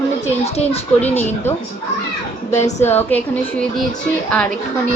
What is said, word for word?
আমি চেঞ্জ টেঞ্জ করিনি কিন্তু ব্যাস ওকে এখানে শুয়ে দিয়েছি আর এখানে